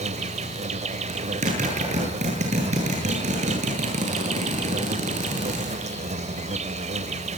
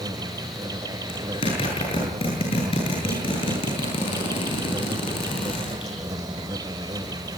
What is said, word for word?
(no speech)